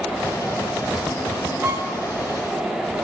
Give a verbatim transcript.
(no speech)